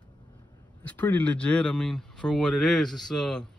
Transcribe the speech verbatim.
it's pretty legit. I mean, for what it is, it's uh